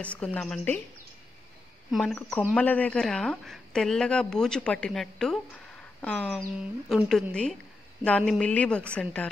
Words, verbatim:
చేసుకుందామండి. మనకు కొమ్మల దగ్గర తెల్లగా బూజు పట్టినట్టు ఉంటుంది, దాన్ని మిల్లీ బగ్స్ అంటారు.